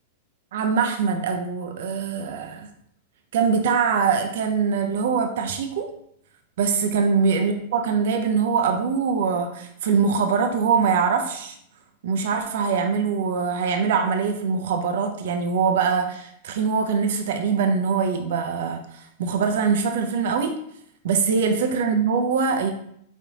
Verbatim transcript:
عم احمد ابو آه، كان بتاع كان اللي هو بتاع شيكو. بس كان بي- اللي هو كان جايب ان هو ابوه في المخابرات وهو ما يعرفش. ومش عارفه هيعملوا هيعملوا عمليه في المخابرات، يعني هو بقى تخين. هو كان نفسه تقريبا ان هو يبقى مخابرات. انا مش فاكره الفيلم قوي، بس هي الفكره ان هو